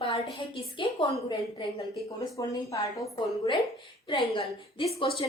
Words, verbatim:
Part है किसके, congruent triangle के, corresponding part of congruent triangle. This question